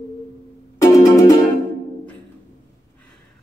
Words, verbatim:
(no speech)